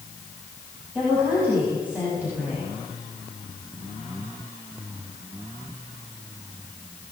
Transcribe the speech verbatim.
Yamakandi said to pray.